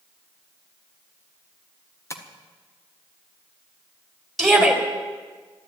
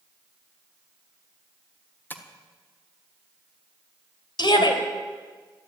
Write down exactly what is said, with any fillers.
Damn it!